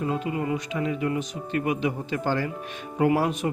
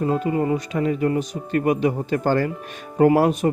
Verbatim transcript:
নতুন অনুষ্ঠানের জন্য চুক্তিবদ্ধ হতে পারেন। রোমান্স